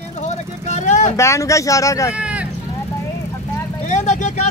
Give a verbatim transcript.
हो रखे कर बैन क्या इशारा कर।